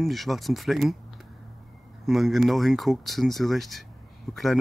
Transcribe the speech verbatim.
Die schwarzen Flecken, wenn man genau hinguckt, sind sie recht so kleine